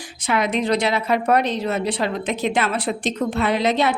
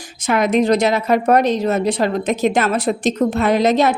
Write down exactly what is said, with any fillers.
সারাদিন রোজা রাখার পর এই রুয়াবজা শরবতটা খেতে আমার সত্যি খুব ভালো লাগে। আর